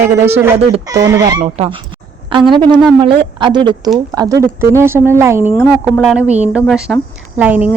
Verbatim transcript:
ഏകദേശം ഉള്ളത് എടുത്തോ എന്ന് പറഞ്ഞു കേട്ടോ. അങ്ങനെ പിന്നെ നമ്മൾ അതെടുത്തു. അതെടുത്തതിന് ശേഷം ലൈനിങ് നോക്കുമ്പോഴാണ് വീണ്ടും പ്രശ്നം. ലൈനിങ്